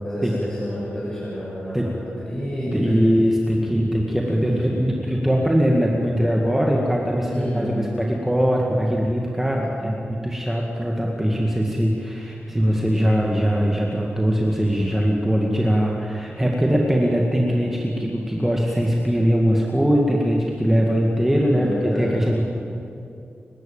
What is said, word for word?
Mas essa Tem, questão de deixar de namorar tem, na tem, trilha. isso, tem que, tem que aprender. Eu, eu, eu tô aprendendo, né? Como entrei agora, e o cara tá me ensinando mais ou menos como é que corta, como é que limpa. Cara, é muito chato tratar peixe. Não sei se, se você já, já, já tratou, se você já limpou ali, tirar. É porque depende, né? Tem cliente que, que, que gosta sem espinha ali algumas coisas, tem cliente que, que leva inteiro, né? Porque tem a questão do